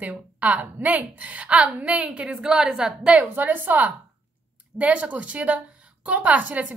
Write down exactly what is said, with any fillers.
teu amém. Amém, queridos, glórias a Deus. Olha só, deixa a curtida, compartilha esse